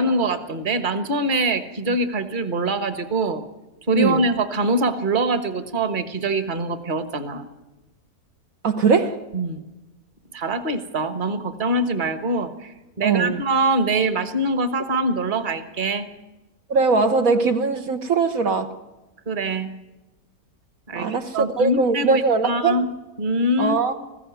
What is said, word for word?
하는 것 같던데. 난 처음에 기저귀 갈 줄 몰라가지고 조리원에서 음. 간호사 불러가지고 처음에 기저귀 가는 거 배웠잖아. 아, 그래? 음. 잘하고 있어. 너무 걱정하지 말고 내가 어. 그럼 내일 맛있는 거 사서 한번 놀러 갈게. 그래, 와서 내 기분 좀 풀어주라. 그래. 알겠어. 알았어. 너무 너무 힘들고 있어. 연락해. 음. 어.